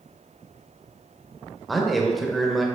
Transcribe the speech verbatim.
I'm able to earn my